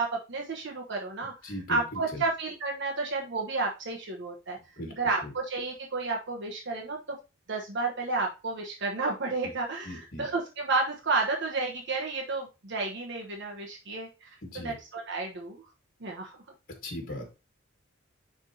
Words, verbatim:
आप अपने से शुरू करो ना। जी, बिल्कुल आपको अच्छा सही। फ़ील करना है तो शायद वो भी आपसे ही शुरू होता है। अगर बिल्कुल सही। आपको चाहिए कि कोई आपको विश करे ना तो दस बार पहले आपको विश करना पड़ेगा। जी, जी, तो उसके बाद उसको आदत हो जाएगी कि अरे ये तो जाएगी नहीं बिना विश किए। तो जी, दैट्स व्हाट आई डू। या अच्छी बात।